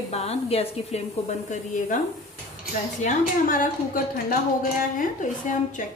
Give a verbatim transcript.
बाद गैस की फ्लेम को बंद करिएगा। फ्रेंड्स यहाँ पे हमारा कुकर ठंडा हो गया है तो इसे हम चेक